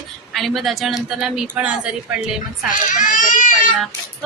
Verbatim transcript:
आणि मग त्याच्यानंतरला मी पण आजारी पडले, मग सागर पण आजारी पडला.